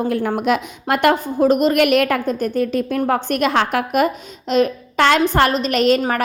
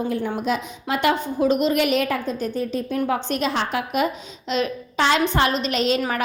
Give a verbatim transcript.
ಹೋಗಿಲ್ಲ ನಮಗೆ. ಮತ್ತು ಹುಡುಗರಿಗೆ ಲೇಟ್ ಆಗ್ತಿರ್ತೈತಿ ಟಿಫಿನ್ ಬಾಕ್ಸಿಗೆ ಹಾಕಕ್ಕೆ ಟೈಮ್ ಸಾಲೋದಿಲ್ಲ ಏನು ಮಾಡ